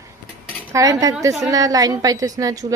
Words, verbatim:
current থাকতেছে না, line পাইতেছে না, চুলা